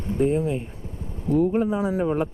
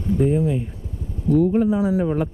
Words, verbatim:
ദൈവമേ, ഗൂഗിൾ എന്നാണ് എന്നെ വെള്ളത്തിൽ